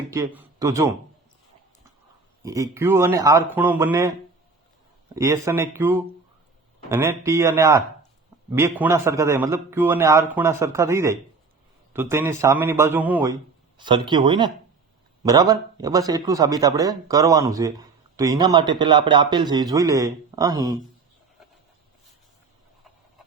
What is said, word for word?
કે તો જો ક્યુ અને આર ખૂણો બંને એસ અને ક્યુ અને ટી અને આર બે ખૂણા સરખા થાય, મતલબ ક્યુ અને આર ખૂણા સરખા થઈ જાય તો તેની સામેની બાજુ શું હોય? સરખી હોય ને, બરાબર? એ બસ એટલું સાબિત આપણે કરવાનું છે. તો એના માટે પહેલા આપણે આપેલ છે એ જોઈ લઈએ. અહીં